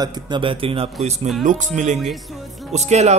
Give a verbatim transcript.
कितना बेहतरीन आपको इसमें लुक्स मिलेंगे। उसके अलावा